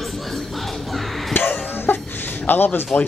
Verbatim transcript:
I love his voice.